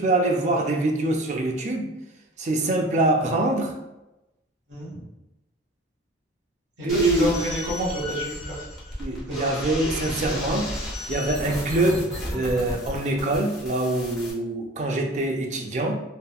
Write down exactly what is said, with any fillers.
Tu peux aller voir des vidéos sur YouTube, c'est simple à apprendre. Mmh. Et toi, tu peux entraîner comment, toi, t'as vu faire? Il y avait, sincèrement, il y avait un club euh, en école, là où, quand j'étais étudiant.